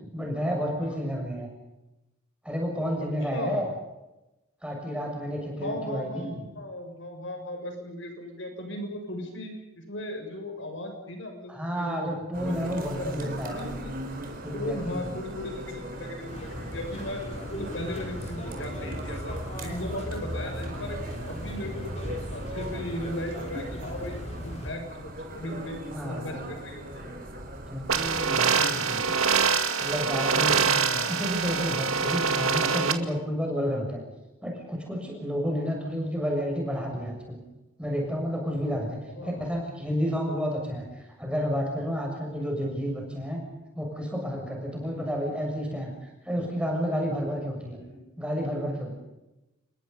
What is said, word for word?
बंटा है भोजपुरी सिंगर में है. अरे वो पवन सिंह ने गाया है. अच्छा। काटी रात मैंने खेते हाँ में क्यों हाँ आई हाँ नी. हाँ हाँ हाँ, मैं समझ गया समझ गया, तभी मतलब थोड़ी सी इसमें जो आवाज थी ना, मतलब उसकी हाँ जो टोन है वो वैल्यूम थी, भोजपुरी जैसा है. थोड़ी थोड़ी हाँ एग्जैक्टली. थोड़ी थोड़ी लग रही थी लग रही थी लग रही थी अभी मैं मतलब पहले मैंने कभी ध्यान नहीं किया था, लेकिन जब आपने बताया ना इस बार, अभी मेरे को मतलब अच्छे से रियलाइज हो रहा है कि हाँ भाई इसमें है काम, मतलब थोड़ी थोड़ी चीजें हाँ मैच कर रही है इसमें। मतलब गाना भी ऐसे भी कभी कभी भोजपुरी गाना मतलब नहीं, भोजपुरी बहुत वल्गर होता है. बट कुछ कुछ लोगों ने ना थोड़ी उनकी वल्गैरिटी बढ़ा दी है आजकल. मैं देखता हूँ मतलब कुछ भी गा देते हैं. खैर हाँ ऐसा नहीं कि हिंदी सॉन्ग बहुत अच्छे हैं. अगर मैं बात करूँ आजकल के जो जेनजी बच्चे हैं वो किसको पसंद करते हैं तुमको भी पता है भाई, एमसी स्टैन. भाई उसकी गानों में गाली भर भर के होती है. गाली भर भर के होती